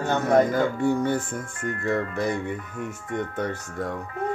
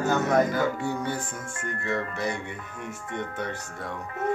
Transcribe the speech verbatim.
I'm like, be missing, see girl, baby. He still thirsty though.